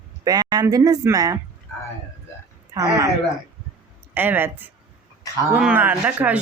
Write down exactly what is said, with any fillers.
Beğendiniz mi? Evet. Tamam. Evet. Evet. Bunlar da kaju.